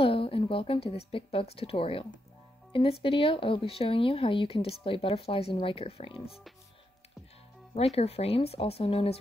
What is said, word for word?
Hello and welcome to this BiCBugs tutorial. In this video I will be showing you how you can display butterflies in Riker frames. Riker frames, also known as